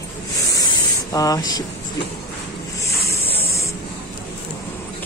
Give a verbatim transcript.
あーし